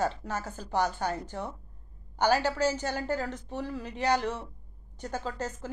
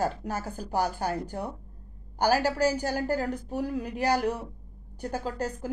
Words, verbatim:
నాకు అసలు పాలు సాయించవు. అలాంటప్పుడు ఏం చేయాలంటే రెండు స్పూన్లు మిరియాలు చితకొట్టేసుకుని